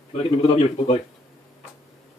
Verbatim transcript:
Balik minggu tadi ya, bye.